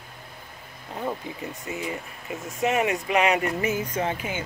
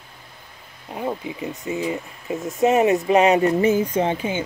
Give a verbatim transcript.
I hope you can see it, because the sun is blinding me, so I can't